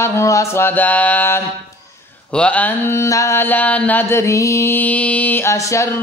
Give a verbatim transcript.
aswada wa anna la nadri ashar